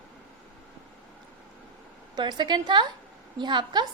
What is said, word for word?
पर सेकेंड था, यहाँ आपका